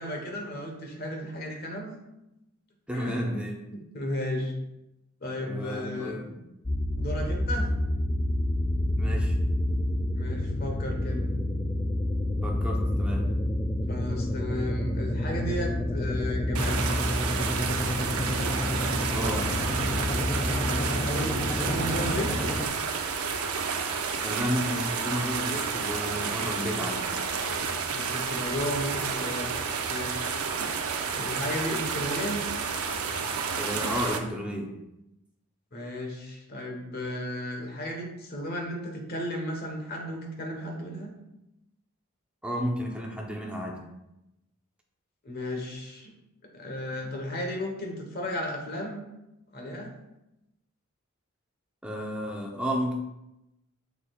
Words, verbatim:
يبقى كده ما قلتش عارف الحاجة دي تمام. تمام ماشي. ماشي. طيب آه، آه، دورك انت. ماشي. ماشي فكر كده. فكرت تمام. خلاص تمام. الحاجة ديت آه، جماد. اه. الحاجة دي بتستخدم جوه البيت. تمام بنستخدمها جوه البيت وبره البيت عادي. بتستخدمها جوه البيت. ماشي. الحاجة دي إلكترونية. اه آه، إلكترونية. ماشي طيب آه، الحاجة دي بتستخدمها إن أنت تتكلم مثلا حد، ممكن تكلم حد منها. اه ممكن أكلم حد منها عادي. ماشي. آه، طب الحاجة دي ممكن تتفرج على أفلام عليها. اه آه، ممكن.